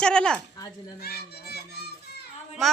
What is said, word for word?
विचारायला